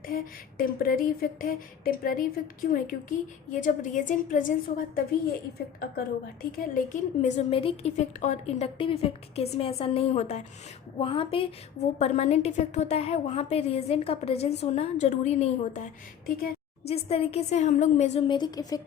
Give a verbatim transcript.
है, temporary effect है। Temporary effect क्यों है? क्योंकि ये जब रिएजेंट प्रेजेंस होगा तभी ये इफेक्ट अकर होगा, ठीक है। लेकिन मेसोमेरिक इफेक्ट और इंडक्टिव इफेक्ट के केस में ऐसा नहीं होता है। वहाँ पे वो परमानेंट इफेक्ट होता है, वहाँ पे रिएजेंट का प्रेजेंस होना ज़रूरी नहीं होता है, ठीक है। जिस तरीके से हम लोग मेसोमेरिक इफेक्ट